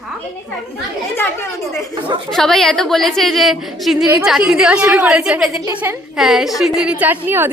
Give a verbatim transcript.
সবাই এত বলেছে যে সিঞ্জিরি চাটনি দেওয়া শুরু করেছে প্রেজেন্টেশন। হ্যাঁ, সিঞ্জিরি চাটনি